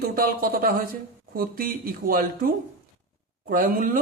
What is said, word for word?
total কতটা হয়েছে, ক্ষতি ইকুয়াল টু ক্রয় মূল্য